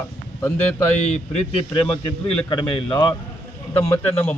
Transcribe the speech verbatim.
ತಂದೆ ತಾಯಿ ಪ್ರೀತಿ ಪ್ರೇಮಕ್ಕಿಂತಲೂ ಇಲ್ಲಿ ಕಡಿಮೆ ಇಲ್ಲ ಅಂತ ಮತ್ತೆ ನಮ್ಮ